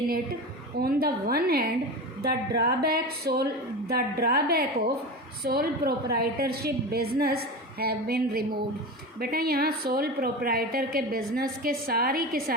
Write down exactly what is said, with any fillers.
it. On the one hand, the drawback sole the drawback of sole proprietorship business have been removed. बेटा यहाँ sole proprietor के business के सारी के सारी